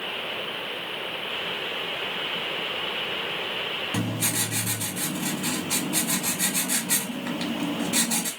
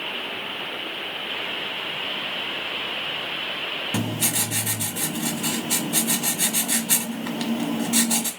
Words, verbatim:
(no speech)